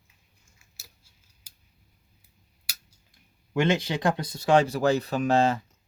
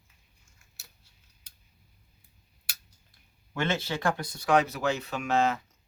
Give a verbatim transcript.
We're literally a couple of subscribers away from uh,